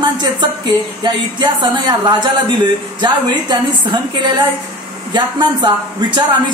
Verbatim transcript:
चटके या इतिहासानं या राजाला दिले, ज्यावेळी त्यांनी सहन केलेल्या यातनांचा विचार आम्ही